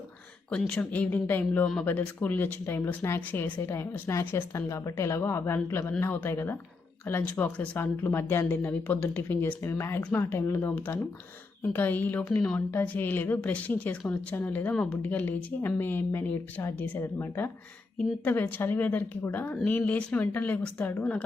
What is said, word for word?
కొంచెం ఈవినింగ్ టైంలో మా పెద్ద స్కూల్కి వచ్చిన టైంలో స్నాక్స్ చేసే టైం స్నాక్స్ చేస్తాను కాబట్టి ఎలాగో అవి అంట్లు అవన్నీ అవుతాయి కదా, లంచ్ బాక్సెస్ అంట్లు మధ్యాహ్నం తిన్నవి పొద్దున్న టిఫిన్ చేసినవి మ్యాక్సిమం ఆ టైంలో తోముతాను. ఇంకా ఈ లోపు నేను వంట చేయలేదు, బ్రషింగ్ చేసుకొని వచ్చానో లేదా మా బుడ్డిగా లేచి ఎమ్మె ఎమ్మె అని ఏడుపు స్టార్ట్ చేసేదనమాట. ఇంత చలి వెదర్కి కూడా నేను లేచిన వెంటనే లేకొస్తాడు. నాకు